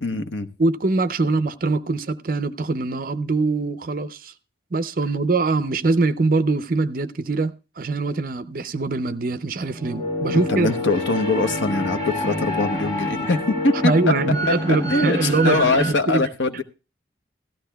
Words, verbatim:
امم. وتكون معاك شغلانه محترمه تكون ثابته يعني، وبتاخد منها قبض وخلاص. بس هو الموضوع آه، مش لازم يكون برضو في ماديات كتيره، عشان الوقت انا بيحسبوها بالماديات، مش عارف ليه بشوف انت اللي كده. انت قلتهم دول اصلا يعني عدوا في ثلاثة اربعة مليون جنيه. ايوه يعني في اكتر من كده اللي هو ما لو عايز ينفعش. اقلك